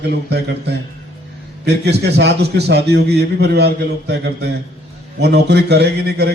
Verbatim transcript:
लोग तय करते हैं। फिर किसके साथ उसकी शादी होगी ये भी परिवार के लोग तय करते हैं। वो नौकरी करेगी नहीं करेगी